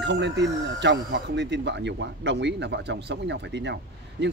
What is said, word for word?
Không nên tin chồng hoặc không nên tin vợ nhiều quá. Đồng ý là vợ chồng sống với nhau phải tin nhau. Nhưng